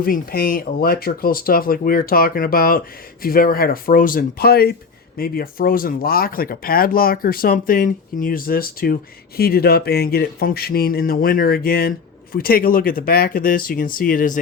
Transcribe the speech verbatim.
moving paint, electrical stuff like we were talking about. If you've ever had a frozen pipe, maybe a frozen lock like a padlock or something, you can use this to heat it up and get it functioning in the winter again. If we take a look at the back of this, you can see it is a